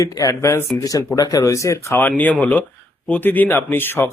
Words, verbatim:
advance nutrition প্রোডাক্টটা রয়েছে, এর খাওয়ার নিয়ম হলো প্রতিদিন আপনি সকাল